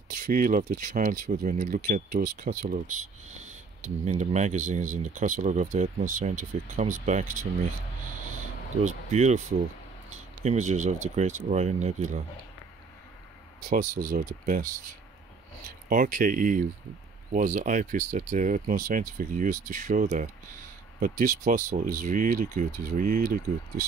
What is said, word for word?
thrill of the childhood when you look at those catalogs in the magazines, in the catalog of the Edmund Scientific, comes back to me. Those beautiful images of the Great Orion Nebula. Puzzles are the best. R K E was the eyepiece that the Edmund Scientific used to show that. But this puzzle is really good, it's really good. This